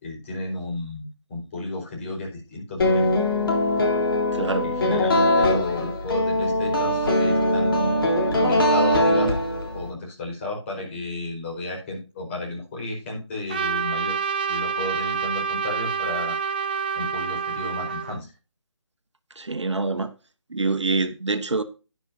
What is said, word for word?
eh, tienen un, un público objetivo que es distinto también. Claro. Que generalmente los juegos de PlayStation están ambientados, digamos, o contextualizados para que lo vea gente, o para que lo juegue gente mayor, y los juegos de Nintendo al contrario para un público objetivo más de infancia. Sí, no, además. Y, y de hecho,